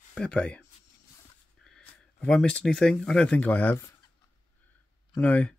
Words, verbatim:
Pepe. Have I missed anything? I don't think I have. No.